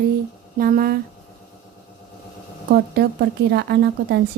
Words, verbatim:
Nama kode perkiraan akuntansi